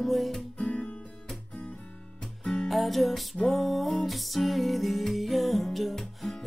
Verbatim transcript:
I just want to see the angel